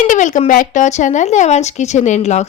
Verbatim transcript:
Welcome back to our channel Devan's kitchen and vlogs.